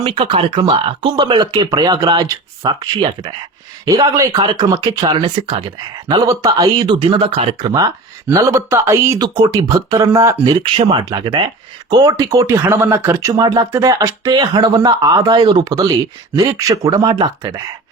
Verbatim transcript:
ಧಾರ್ಮಿಕ ಕಾರ್ಯಕ್ರಮ ಕುಂಭಮೇಳಕ್ಕೆ ಪ್ರಯಾಗ್ರಾಜ್ ಸಾಕ್ಷಿಯಾಗಿದೆ. ಈಗಾಗಲೇ ಕಾರ್ಯಕ್ರಮಕ್ಕೆ ಚಾಲನೆ ಸಿಕ್ಕಾಗಿದೆ. ನಲವತ್ತ ಐದು ದಿನದ ಕಾರ್ಯಕ್ರಮ, ನಲವತ್ತ ಐದು ಕೋಟಿ ಭಕ್ತರನ್ನ ನಿರೀಕ್ಷೆ ಮಾಡಲಾಗಿದೆ. ಕೋಟಿ ಕೋಟಿ ಹಣವನ್ನ ಖರ್ಚು ಮಾಡಲಾಗ್ತಿದೆ. ಅಷ್ಟೇ ಹಣವನ್ನ ಆದಾಯದ ರೂಪದಲ್ಲಿ ನಿರೀಕ್ಷೆ ಕೂಡ ಮಾಡಲಾಗ್ತಿದೆ.